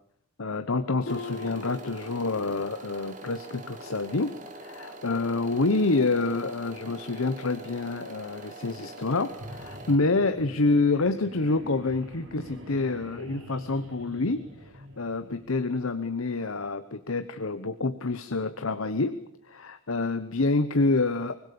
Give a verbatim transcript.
euh, dont on se souviendra toujours euh, euh, presque toute sa vie. Euh, oui, euh, je me souviens très bien euh, de ces histoires, mais je reste toujours convaincu que c'était euh, une façon pour lui euh, peut-être de nous amener à peut-être beaucoup plus euh, travailler, euh, bien que euh,